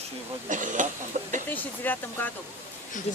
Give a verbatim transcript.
В две тысячи девятом году.